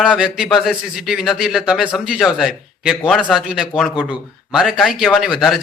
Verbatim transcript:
વાળા વ્યક્તિ પાસે સીસીટીવી નથી એટલે તમે સમજી જાઓ સાહેબ કે કોણ સાચું ને કોણ ખોટું. મારે કાંઈ કહેવાની વધારે